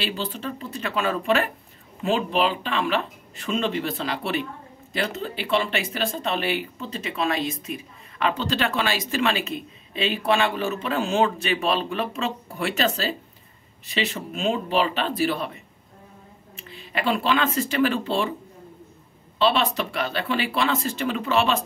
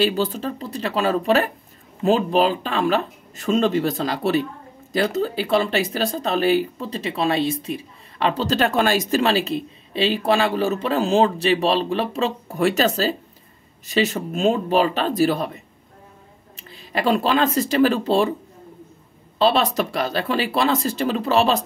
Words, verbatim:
এই বস্তুটার প্রতিটা কণার উপরে মোট বলটা আমরা শূন্য বিবেচনা করি। যেহেতু এই কলমটা স্থির আছে তাহলে এই প্রতিটা কণাই স্থির, আর প্রতিটা কণা স্থির মানে কি এই কণাগুলোর উপরে মোট যে বলগুলো প্রয়োগ হইতেছে সেই সব মোট বলটা জিরো হবে। এখন কণা সিস্টেমের উপর অবাস্তব কাজ, এখন এই কণা সিস্টেমের উপর অবাস্তব